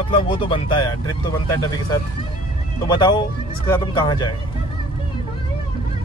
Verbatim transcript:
मतलब वो तो बनता है यार, ट्रिप तो बनता है टफी के साथ। तो बताओ इसके साथ हम कहाँ जाएं?